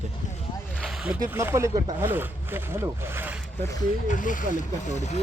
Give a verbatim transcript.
मग तिथनं पलीकडता hello hello तर ते लोक आले कटवडची